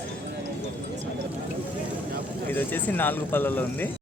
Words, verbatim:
ఇది వచ్చేసి నాలుగు పళ్ళలో ఉంది.